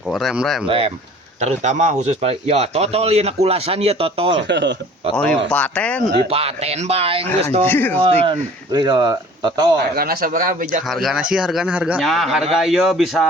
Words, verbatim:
Oh, rem rem. Rem. Terutama khusus ya totol ya kulasan ya totol. Oh, di paten. Di paten bae geus tong. Beli totol. Hargana sabaraha bejak? Hargana sih hargana harga. Nya harga ieu bisa